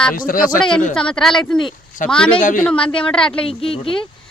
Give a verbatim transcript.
కూడా ఎనిమిది సంవత్సరాలు అవుతుంది. మామే మంది ఏమంటారు అట్లా ఇగ్గి ఇగ్గి